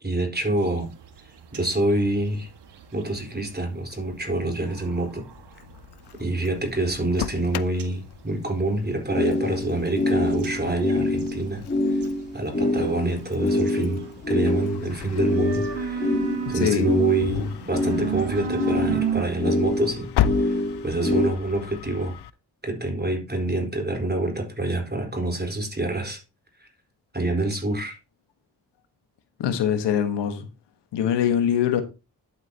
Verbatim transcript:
Y de hecho, yo soy motociclista, me gustan mucho los viajes en moto. Y fíjate que es un destino muy, muy común ir para allá, para Sudamérica, a Ushuaia, Argentina, a la Patagonia, todo eso, el fin, que le llaman el fin del mundo. Es un Sí. destino muy, bastante común, fíjate, para ir para allá en las motos. Y pues es uno, un objetivo que tengo ahí pendiente, dar una vuelta por allá para conocer sus tierras, allá en el sur. No, eso debe ser hermoso. Yo me leí un libro